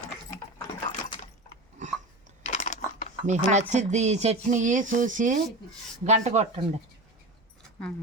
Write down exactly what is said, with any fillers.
మీకు నచ్చిద్ది ఈ చట్నీ చూసి గంట కొట్టండి.